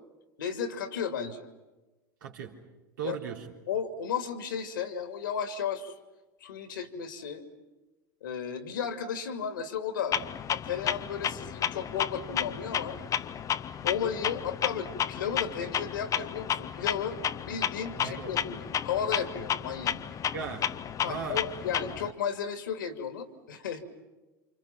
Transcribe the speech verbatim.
Lezzet katıyor bence. Katıyor. Ya Doğru diyorsun. o, o nasıl bir şeyse yani o yavaş yavaş suyunu çekmesi. Ee, bir arkadaşım var mesela o da tereyağını böyle siz çok bol da kullanmıyor ama olayı hatta böyle pilavı da tencerede yapmıyor biliyor musun? Pilavı bildiğin şey, havada yapıyor manyak. Ya. Ha, yani çok malzemesi yok evde onun.